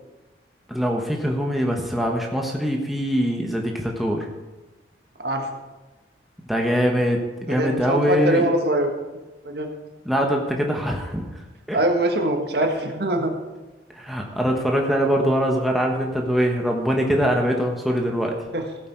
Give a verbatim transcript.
لو فيك كوميدي بس بقى مش مصري، في ذا ديكتاتور. عارف. ده جامد ده جامد جامد، عشان اتفرجت عليه قوي. وانا صغير. ده جامد. لا ده انت كده ايوه ماشي، ما كنتش عارف. انا اتفرجت عليه برضه وانا صغير، عارف انت اللي هو ايه، ربوني كده انا بقيت عنصري دلوقتي.